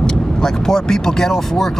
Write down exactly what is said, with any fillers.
Like poor people get off work